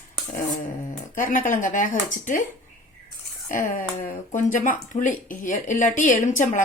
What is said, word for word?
கருணக்கிழங்க வேக வச்சுட்டு கொஞ்சமாக புளி இல்லாட்டி எலுமிச்சம்பழம்